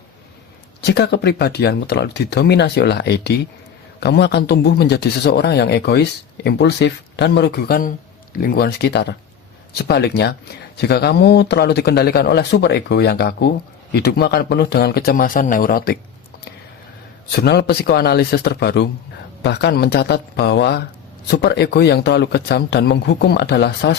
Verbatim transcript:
Jika kepribadianmu terlalu didominasi oleh I D, kamu akan tumbuh menjadi seseorang yang egois, impulsif, dan merugikan lingkungan sekitar. Sebaliknya, jika kamu terlalu dikendalikan oleh superego yang kaku, hidupmu akan penuh dengan kecemasan neurotik. Jurnal psikoanalisis terbaru bahkan mencatat bahwa superego yang terlalu kejam dan menghukum adalah salah